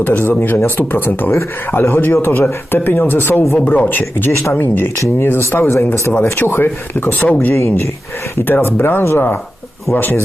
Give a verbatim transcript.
też z obniżenia stóp procentowych, ale chodzi o to, że te pieniądze są w obrocie, gdzieś tam indziej, czyli nie zostały zainwestowane w ciuchy, tylko są gdzie indziej. I teraz branża właśnie